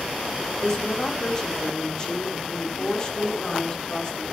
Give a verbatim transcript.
This will not hurt you very much. You can four straight lines across the